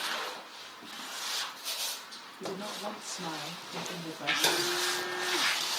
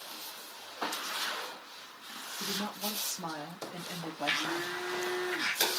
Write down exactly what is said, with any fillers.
He did not once smile when ended by